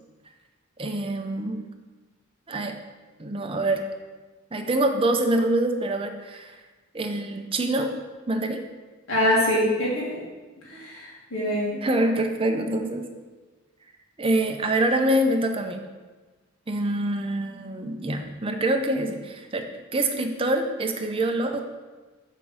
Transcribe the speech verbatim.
Em, ay, no, a ver. Ahí tengo dos enormes, pero a ver. El chino, mandarín. Ah, sí. Bien ahí. A ver, perfecto, entonces. Eh, a ver, ahora me, me toca a mí. Em, ya, a ver, creo que sí. A ver, ¿qué escritor escribió Lot?